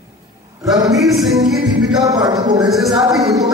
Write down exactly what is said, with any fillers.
रणवीर सिंह की दीपिका पादुकोण से शादी